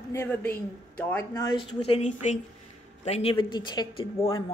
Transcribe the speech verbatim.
never been diagnosed with anything. They never detected why my